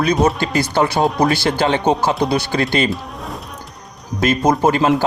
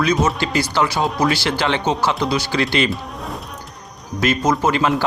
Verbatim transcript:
গুলি ভর্তি পিস্তল সহ পুলিশের জালে কুখ্যাত দুষ্কৃতী। বিপুল পরিমাণ